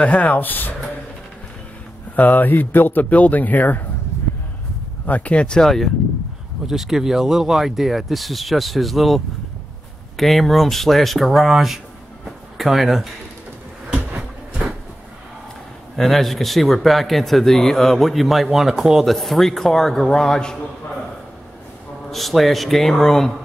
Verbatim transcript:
The house, uh, he built a building here. I can't tell you. I'll just give you a little idea. This is just his little game room slash garage, kinda. And as you can see, we're back into the uh, what you might want to call the three-car garage slash game room